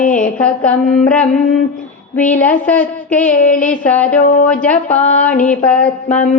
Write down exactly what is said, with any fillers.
മേഘകമ്രം വിലസത്കേളി സരോജപാണിപത്മം